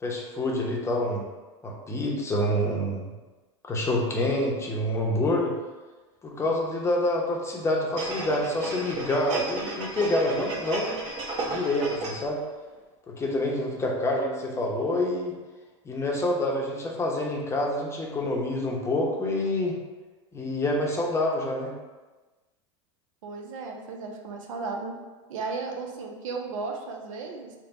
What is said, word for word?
fast food ali, tal, um- uma pizza, um cachorro-quente, um hambúrguer, por causa de- da, da praticidade, da facilidade. É só você ligar ali e pegar, mas não, não direto, assim, sabe? Porque também fica caro, como você falou, e, e não é saudável. A gente já fazendo em casa, a gente economiza um pouco e, e é mais saudável já, né? Pois é, pois é, fica mais saudável. E aí, assim, o que eu gosto às vezes.